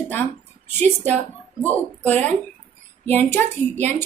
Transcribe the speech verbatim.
शिस्त व उपकरण यांच्यात यांच्या